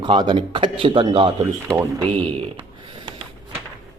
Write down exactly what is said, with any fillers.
కాదని ఖచ్చితంగా తెలుస్తోంది.